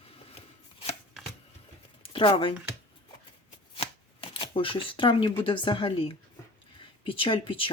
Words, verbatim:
Травень. Ой, щось в травні буде взагалі. Печаль, печаль.